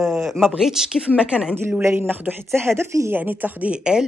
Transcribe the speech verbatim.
ما بغيتش كيف ما كان عندي الاولاني ناخذ حتى هذا فيه يعني تاخديه ال